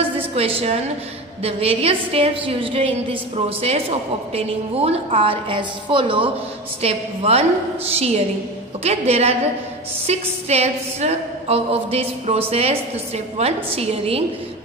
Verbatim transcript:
This question, the various steps used in this process of obtaining wool are as follow. Step one, shearing. Okay, there are six steps of, of this process. The step one, shearing.